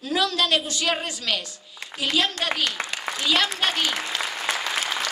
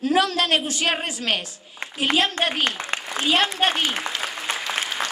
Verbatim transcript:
no hem de negociar res més. I li hem de dir, li hem de dir